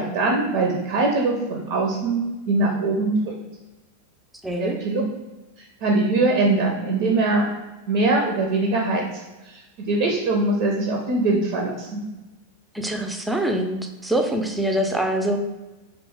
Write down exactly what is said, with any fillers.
Dann, weil die kalte Luft von außen ihn nach oben drückt. Der Okay. Pilot kann die Höhe ändern, indem er mehr oder weniger heizt. Für die Richtung muss er sich auf den Wind verlassen. Interessant. So funktioniert das also.